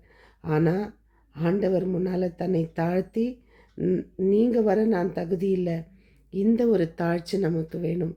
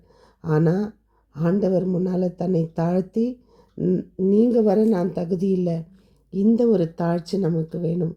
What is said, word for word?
ஆனால் ஆண்டவர் முன்னால் தன்னை தாழ்த்தி, நீங்கள் வர நான் தகுதி இல்லை, இந்த ஒரு தாழ்ச்சி நமக்கு வேணும்.